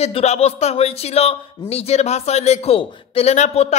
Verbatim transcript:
দুরবস্থা হয়েছিল নিজের ভাষায় লেখো। তেলেনা পোতা